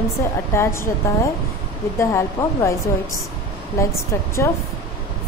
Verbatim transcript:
से अटैच रहता है with the help of rhizoids like structure